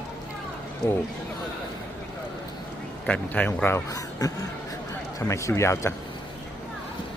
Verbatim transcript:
โอ้การบินไทยของเราทำไมคิวยาวจัง